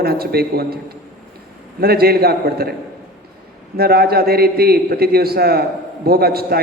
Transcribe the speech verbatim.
ಹಚ್ಚಬೇಕು ಅಂತ ಹೇಳ್ತಾರೆ, ಅಂದರೆ ಜೈಲಿಗೆ ಹಾಕ್ಬಿಡ್ತಾರೆ. ಇನ್ನು ರಾಜ ಅದೇ ರೀತಿ ಪ್ರತಿ ದಿವಸ ಭೋಗ ಹಚ್ತಾ